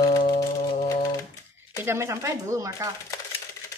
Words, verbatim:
Tidak sampai dulu maka